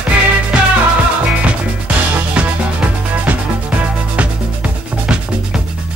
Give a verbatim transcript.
(no speech)